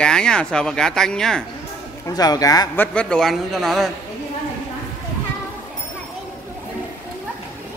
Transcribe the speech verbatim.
Cá nha, sờ vào cá tanh nhá. Không sờ vào cá, vất vất đồ ăn cho nó thôi.